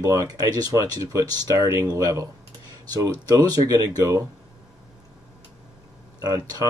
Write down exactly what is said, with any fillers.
block, I just want you to put starting level. So those are going to go on top